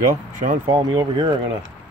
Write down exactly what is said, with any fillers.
Go, Sean, follow me over here. I'm gonna